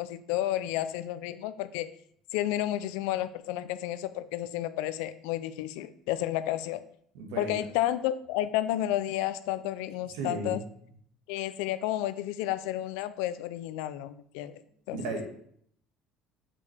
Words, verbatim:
compositor y haces los ritmos, porque sí admiro muchísimo a las personas que hacen eso, porque eso sí me parece muy difícil de hacer una canción. Porque hay Bueno, tantos, hay tantas melodías, tantos ritmos, tantas, sí. que sería como muy difícil hacer una, pues, original, ¿no? ¿Entiendes? Ya, Entonces,